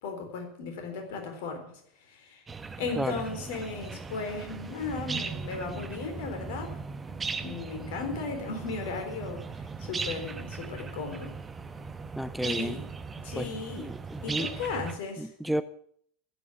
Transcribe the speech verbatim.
poco, pues, diferentes plataformas. Claro. Entonces, pues, nada, me va muy bien, la verdad. Me encanta y tengo mi horario súper, súper cómodo. Ah, qué bien. Pues Sí. ¿Y tú qué haces? yo